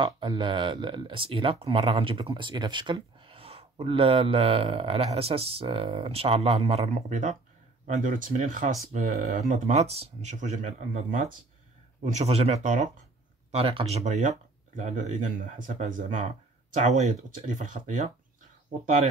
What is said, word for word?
الاسئله. كل مره غنجيب لكم اسئله في شكل، على اساس ان شاء الله المره المقبله غنديروا تمرين خاص بالنظمات، نشوفوا جميع النظمات ونشوفوا جميع الطرق الطريقه الجبريه، اذا حسب زعما التعويض والتاليف الخطيه والطريقه